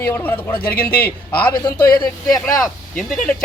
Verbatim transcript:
ఇవ్వడం అనేది కూడా జరిగింది. ఆ విధంతో ఏదైతే అక్కడ ఎందుకంటే